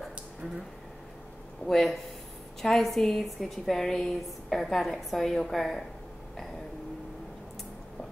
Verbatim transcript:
mm-hmm. with chia seeds, goji berries, organic soy yogurt, um,